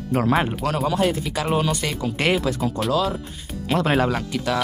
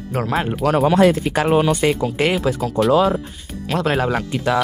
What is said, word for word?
normal. Bueno, vamos a identificarlo, no sé con qué, pues con color. Vamos a poner la blanquita.